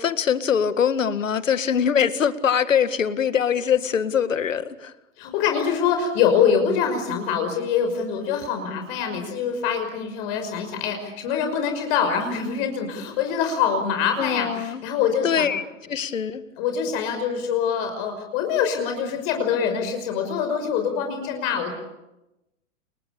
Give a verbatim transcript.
分群组的功能吗？就是你每次发可以屏蔽掉一些群组的人。我感觉就是说有有过这样的想法，我其实也有分组，我觉得好麻烦呀，每次就是发一个朋友圈，我要想一想，哎呀，什么人不能知道，然后什么人怎么，我就觉得好麻烦呀。嗯，然后我就对，想，确实。我就想要就是说，呃，我又没有什么就是见不得人的事情，我做的东西我都光明正大，我